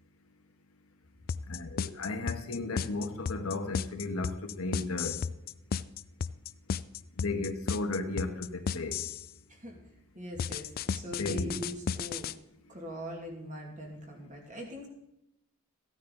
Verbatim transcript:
And I have seen that most of the dogs actually love to play in dirt. They get so dirty after they play. Yes, yes. So they They used to crawl in mud and come back. I think